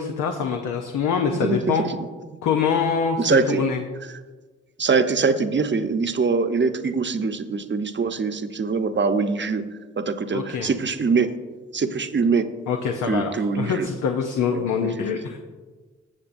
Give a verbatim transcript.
et cetera, ça m'intéresse moins, mais ça dépend comment ça a tourné. Ça a, été, ça a été bien fait. L'histoire électrique aussi de, de, de l'histoire, c'est vraiment pas religieux en tant que tel. Okay. C'est plus humain. C'est plus humain. Ok, ça que, va. Que religieux. C'est pas vous, sinon je m'ennuie.